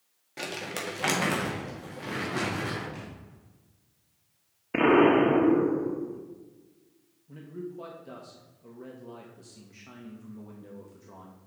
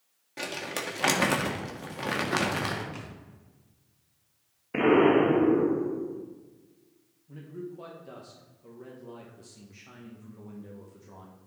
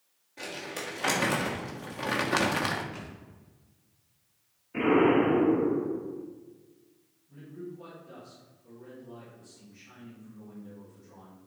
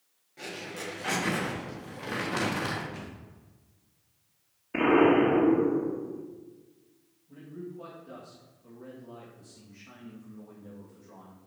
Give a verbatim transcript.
When it grew quite dusk, a red light was seen shining from the window of the drawing room.